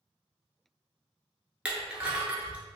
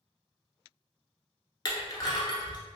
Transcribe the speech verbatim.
(no speech)